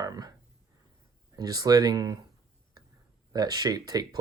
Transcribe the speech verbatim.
arm and just letting that shape take place.